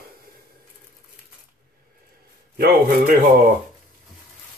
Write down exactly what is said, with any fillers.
Jauhelihaa.